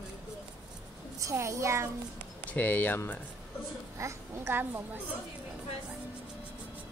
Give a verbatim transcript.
斜音。斜音啊？啊？點解冇乜識？